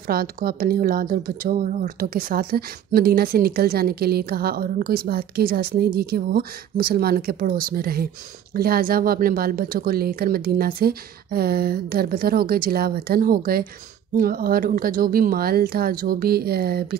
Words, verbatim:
अफराद को अपने औलाद और बच्चों और औरतों के साथ मदीना से निकल जाने के लिए कहा और उनको इस बात की इजाज़त नहीं दी कि वो मुसलमानों के पड़ोस में रहें। लिहाजा वो अपने बाल बच्चों को लेकर मदीना से दरबदर हो गए, जिला वतन हो गए और उनका जो भी माल था, जो भी